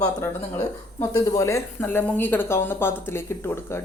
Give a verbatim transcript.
പാത്രമാണ് നിങ്ങൾ മൊത്തം ഇതുപോലെ നല്ല മുങ്ങിക്കിടക്കാവുന്ന പാത്രത്തിലേക്ക് ഇട്ട് കൊടുക്കുക.